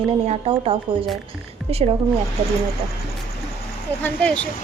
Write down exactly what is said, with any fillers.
মেনে নেওয়াটাও টাফ হয়ে যায়, তো সেরকমই একটা দিন এটা। এখানটা এসে